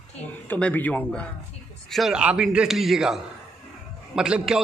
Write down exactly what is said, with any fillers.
तो मैं भिजवाऊँगा। सर आप इंटरेस्ट लीजिएगा, मतलब क्या